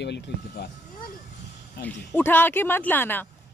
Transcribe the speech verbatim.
ये वाली ट्री के पास। हाँ जी, उठा के मत लाना।